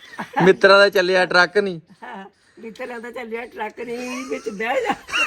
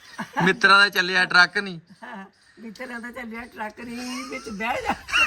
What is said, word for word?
ਮਿੱਤਰਾਂ ਦਾ ਚੱਲਿਆ ਟਰੱਕ ਨਹੀਂ। ਮਿੱਤਰਾਂ ਦਾ ਚੱਲਿਆ ਟਰੱਕ ਨਹੀਂ, ਵਿੱਚ ਬਹਿ ਜਾ।